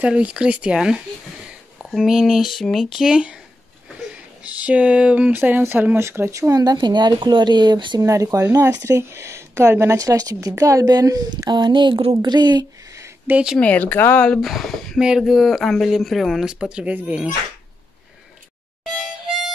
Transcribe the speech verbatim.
lui Cristian cu Mini și Mickey și stăneam al Moș Crăciun, dar în fine, are culori similare cu ale noastre, galben, același tip de galben, negru, gri, deci merg alb, merg ambele împreună, se potrivesc bine.